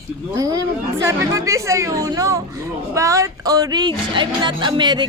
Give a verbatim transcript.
Sabi ko di sa'yo, no? Bakit orange? I'm not American.